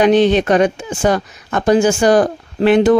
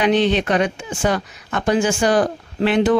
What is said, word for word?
आणि हे करत असं आपण जसं मेंदू